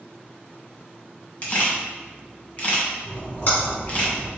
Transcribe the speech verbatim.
(no speech)